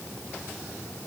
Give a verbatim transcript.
(no speech)